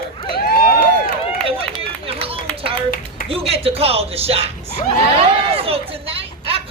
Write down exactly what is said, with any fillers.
And when you're in your home turf, you get to call the shots. So tonight,